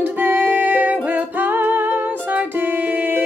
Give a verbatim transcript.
there will pass our days.